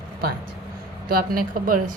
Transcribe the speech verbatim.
પાંચ. તો આપને ખબર છે